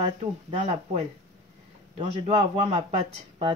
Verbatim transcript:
partout dans la poêle. Donc je dois avoir ma pâte partout.